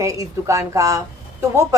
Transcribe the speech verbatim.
इस दुकान का, तो वो